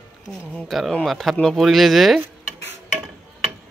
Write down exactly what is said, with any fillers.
কারো মাথাত নপৰিলে যে